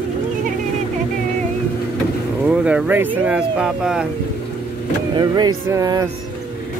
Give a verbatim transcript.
Oh, they're racing us, Papa. They're racing us.